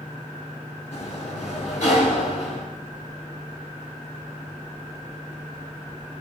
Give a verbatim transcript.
(no speech)